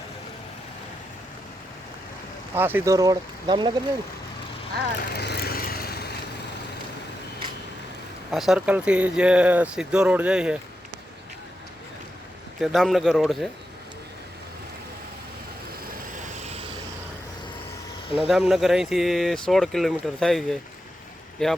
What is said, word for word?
આ સીધો રોડ જામનગર જાય. હા, આ સર્કલથી જે સીધો રોડ જાય છે તે જામનગર રોડ છે. અને જામનગર અહીંથી સોળ કિલોમીટર થાય છે. એ